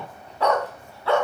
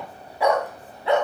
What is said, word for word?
(no speech)